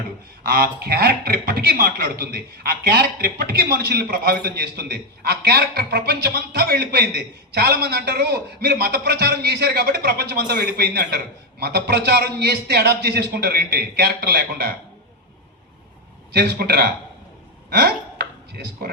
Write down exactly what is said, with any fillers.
ఆ క్యారెక్టర్ ఎప్పటికీ మాట్లాడుతుంది, ఆ క్యారెక్టర్ ఎప్పటికీ మనుషుల్ని ప్రభావితం చేస్తుంది. ఆ క్యారెక్టర్ ప్రపంచం అంతా వెళ్ళిపోయింది. చాలా మంది అంటారు మీరు మత ప్రచారం చేశారు కాబట్టి ప్రపంచం అంతా వెళ్ళిపోయింది అంటారు. మత ప్రచారం చేస్తే అడాప్ట్ చేసేసుకుంటారు ఏంటి? క్యారెక్టర్ లేకుండా చేసుకుంటారా? చేసుకోరా?